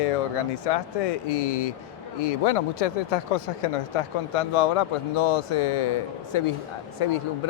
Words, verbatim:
que organizaste y, y bueno, muchas de estas cosas que nos estás contando ahora pues no se, se, se vislumbraron